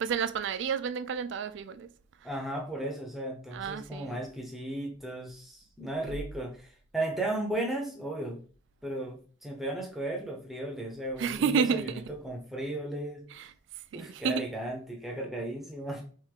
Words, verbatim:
Pues en las panaderías venden calentado de frijoles. Ajá, por eso, o sea, Ah, entonces como sí. más exquisitos, no es rico. La neta son buenas, obvio, pero siempre van a escoger los frijoles, o sea, un desayunito con frijoles, queda Sí. elegante, queda cargadísimo.